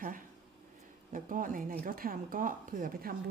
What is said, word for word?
ค่ะแล้วก็ไหนๆก็ทำก็เผื่อไปทำบุญ